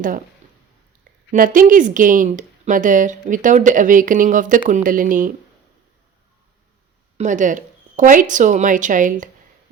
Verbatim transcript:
The nothing is gained, Mother, without the awakening of the Kundalini. Mother, quite so, my child.